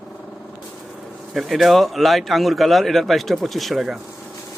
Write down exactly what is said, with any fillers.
এটাও লাইট আঙ্গুর কালার, এটার প্রাইসটা পঁচিশশো টাকা।